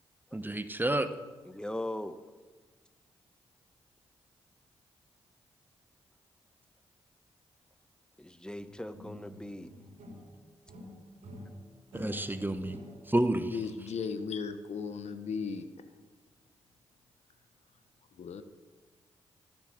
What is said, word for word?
J Chuck. Yo. It's J Chuck on the beat. That shit gonna be booty. It's J Lyrical on the beat. What?